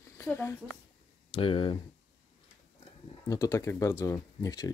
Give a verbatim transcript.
Co tam jest? No to tak jak bardzo nie chcieli.